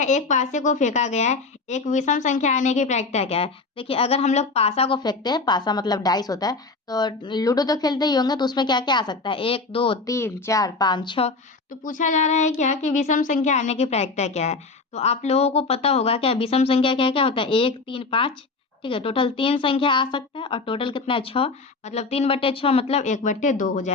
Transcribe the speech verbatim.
एक पासे को फेंका गया है, एक विषम संख्या आने की प्रायिकता क्या है। देखिए अगर हम लोग पासा को फेंकते हैं, पासा मतलब डाइस होता है, तो लूडो तो खेलते ही होंगे, तो उसमें क्या क्या आ सकता है, एक दो तीन चार पाँच छः। तो पूछा जा रहा है क्या कि विषम संख्या आने की प्रायिकता क्या है। तो आप लोगों को पता होगा क्या विषम संख्या क्या क्या होता है, एक तीन पाँच, ठीक है। टोटल तीन संख्या आ सकता है और टोटल कितना है, छः, मतलब तीन बट्टे छः मतलब एक बट्टे दो हो जाए।